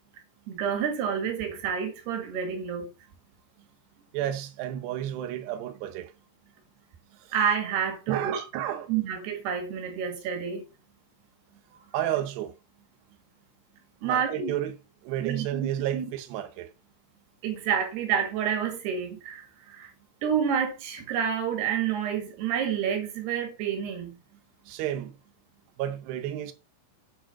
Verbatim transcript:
Girls always excites for wedding looks. Yes, and boys worried about budget. I had to go market five minutes yesterday. I also. Market Market during wedding season is like fish market. exactly that's what I was saying. Too much crowd and noise. My legs were paining. Same, but wedding is